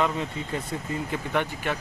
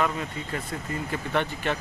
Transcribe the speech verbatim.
में थी, कैसे थी, इनके पिताजी क्या